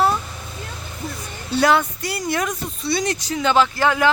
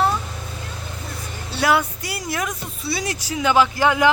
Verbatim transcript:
Lastiğin yarısı suyun içinde bak ya.